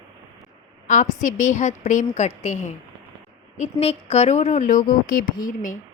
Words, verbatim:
आपसे बेहद प्रेम करते हैं। इतने करोड़ों लोगों की भीड़ में